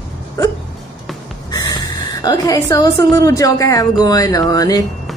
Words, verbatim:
Okay, so it's a little joke I have going on. It